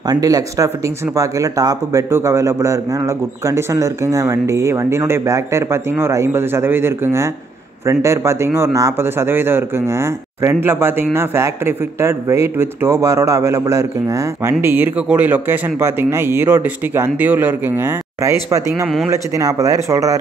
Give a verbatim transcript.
வண்டியில் எக்ஸ்ட்ரா ஃபிட்டிங்ஸ்னு பார்க்கல டாப்பு பெட்டுக்கு அவைலபிளாக இருக்குங்க. நல்லா குட் கண்டிஷனில் இருக்குங்க வண்டி. வண்டியினுடைய பேக் டயர் பார்த்திங்கன்னா ஒரு ஐம்பது சதவீதம் இருக்குங்க. ஃப்ரண்ட் டயர் பார்த்திங்கன்னா ஒரு நாற்பது சதவீதம் இருக்குங்க. ஃப்ரண்ட்டில் பார்த்தீங்கன்னா factory fitted wait with to பாரோட அவைலபிளாக இருக்குங்க. வண்டி இருக்கக்கூடிய லொக்கேஷன் பார்த்தீங்கன்னா ஈரோடு டிஸ்ட்ரிக்ட் அந்தியூரில் இருக்குங்க. ப்ரைஸ் பார்த்தீங்கன்னா மூணு லட்சத்தி நாற்பதாயிரம் சொல்கிறாரு.